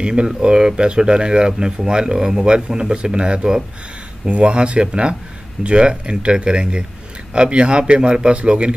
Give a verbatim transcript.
Email और password डालेंगे। अगर आपने मोबाइल मोबाइल फ़ोन नंबर से बनाया तो आप वहाँ से अपना जो है इंटर करेंगे। अब यहाँ पे हमारे पास लॉगिन